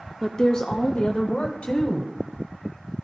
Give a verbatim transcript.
But there's all the other work too.